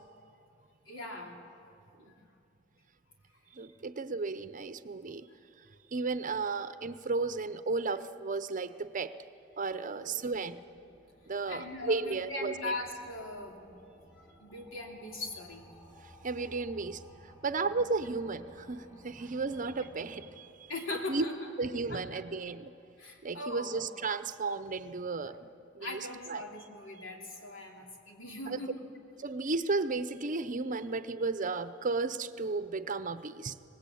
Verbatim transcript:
Yeah. So it is a very nice movie. Even uh, in Frozen, Olaf was like the pet, or uh, Sven, the And uh, reindeer, Beauty was and like Beast, uh, Beauty and Beast, sorry. a Beauty and Beast. But that was a human. He was not a pet. The beast was a human at the end. Like he was just Oh, transformed into a I beast. don't saw this movie, that's why I'm asking Okay. you. So Beast was basically a human, but he was uh, cursed to become a beast.